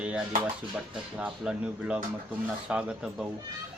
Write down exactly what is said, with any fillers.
आदिवासी भट्टातला आपला new blog में तुमना स्वागत है भाऊ।